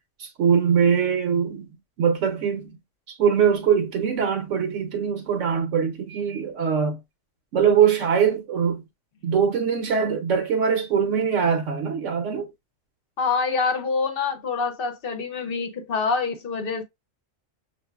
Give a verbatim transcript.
School में मतलब कि स्कूल में उसको इतनी डांट पड़ी थी, इतनी उसको डांट पड़ी थी कि अ, मतलब वो शायद दो तीन दिन शायद डर के मारे स्कूल में ही नहीं आया था, है ना, याद है ना? हाँ यार, वो ना थोड़ा सा स्टडी में वीक था इस वजह